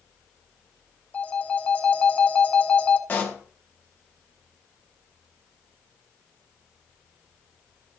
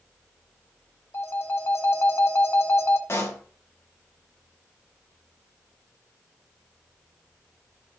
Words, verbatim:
(no speech)